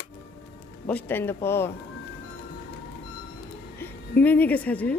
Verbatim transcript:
멋있다 핸드폰. 은민이가 사줄?